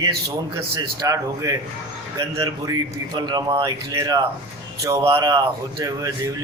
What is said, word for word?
ये सोनकत से स्टार्ट हो गए गंदरपुरी, पीपल रमा, इकलेरा, चौबारा होते हुए देवली